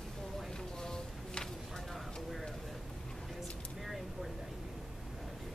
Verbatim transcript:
people in the world who are not aware of it. And it's very important that you